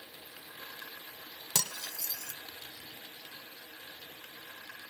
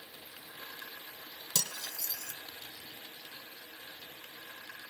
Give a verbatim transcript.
(no speech)